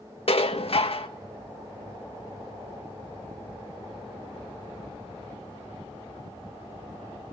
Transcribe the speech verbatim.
(no speech)